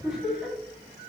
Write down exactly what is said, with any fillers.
(no speech)